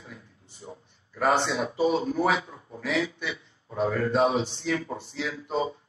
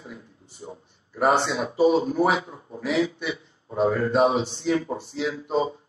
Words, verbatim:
nuestra institución. Gracias a todos nuestros ponentes por haber dado el cien por ciento